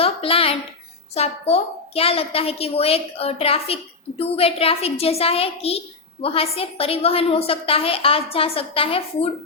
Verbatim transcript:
Plant. सो आपको क्या लगता है कि वो एक ट्रैफिक टू वे ट्रैफिक जैसा है कि वहाँ से परिवहन हो सकता है, आ जा सकता है फूड